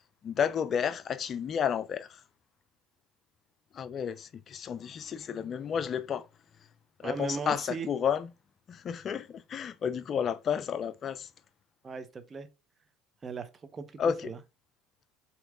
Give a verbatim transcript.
Dagobert a-t-il mis à l'envers? Ah ouais, c'est une question difficile, c'est la même moi je l'ai pas. Ah, mais Réponse moi A, sa aussi. couronne. Ouais, du coup on la passe, on la passe. Ouais, s'il te plaît. Elle a l'air trop compliquée Ok. celle-là.